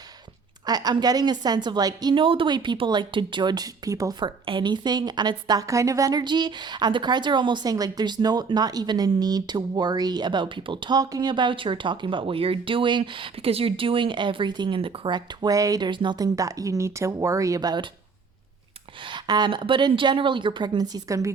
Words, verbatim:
I, I'm getting a sense of like, you know, the way people like to judge people for anything, and it's that kind of energy. And the cards are almost saying like there's no not even a need to worry about people talking about you or talking about what you're doing, because you're doing everything in the correct way. There's nothing that you need to worry about. Um, but in general, your pregnancy is going to be